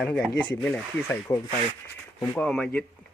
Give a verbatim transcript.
ทุกอย่างยี่สิบนี่แหละที่ใส่โคมไฟผมก็เอามายึด